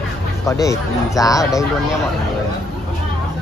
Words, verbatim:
Có để giá ở đây luôn nhé mọi người.